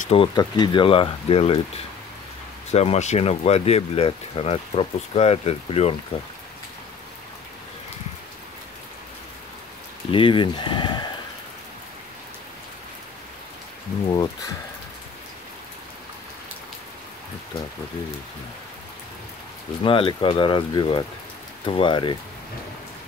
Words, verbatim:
Что вот такие дела делает. Вся машина в воде, блядь. Она пропускает эту пленка. Ливень. Вот. Вот так вот, видите. Знали, когда разбивать. Твари.